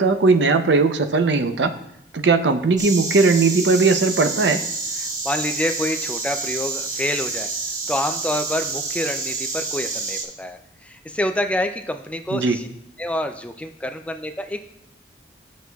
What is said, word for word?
का कोई नया प्रयोग सफल नहीं होता तो क्या कंपनी की मुख्य रणनीति पर भी असर पड़ता है? मान लीजिए कोई छोटा प्रयोग फेल हो जाए तो आमतौर पर मुख्य रणनीति पर कोई असर नहीं पड़ता है। इससे होता क्या है कि कंपनी को सीखने और जोखिम कर्म करने का एक